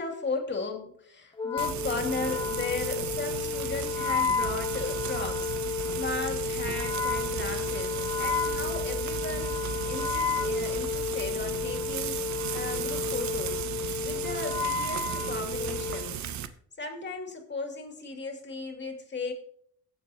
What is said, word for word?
A photo booth corner where some students had brought props, masks, hats, and glasses, and now everyone insist, uh, insisted on taking uh, group photos with the prettiest combinations, sometimes posing seriously with fake